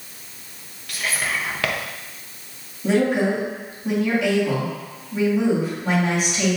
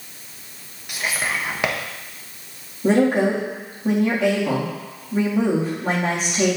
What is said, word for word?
Little goat, when you're able, remove my nice table.